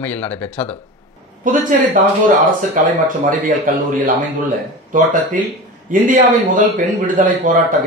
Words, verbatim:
நடைபெற்றது. புதுச்சேரி தாகூர் அரசு கலை மற்றும் அறிவியல் கல்லூரியில் அமைந்துள்ள தோட்டத்தில் இந்தியாவின் முதல் பெண் விடுதலை போராட்ட